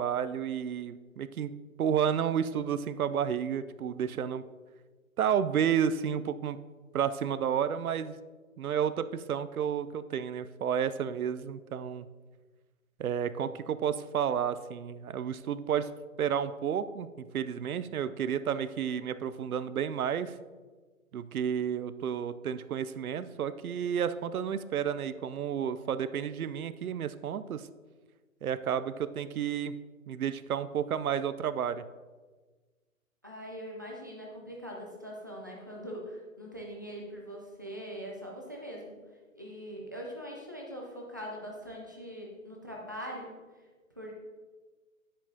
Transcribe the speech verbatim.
trabalho e meio que empurrando o estudo assim com a barriga, tipo, deixando talvez assim um pouco pra cima da hora, mas não é outra opção que eu, que eu tenho, né? Só essa mesmo, então. É, com o que, que eu posso falar, assim, o estudo pode esperar um pouco, infelizmente, né? Eu queria estar meio que me aprofundando bem mais do que eu tô tendo de conhecimento, só que as contas não esperam, né? E como só depende de mim aqui, minhas contas, é, acaba que eu tenho que me dedicar um pouco a mais ao trabalho. Ai, eu imagino, é complicada a situação, né? Quando não tem ninguém ali por você, é só você mesmo. E eu ultimamente também tô focada bastante no trabalho,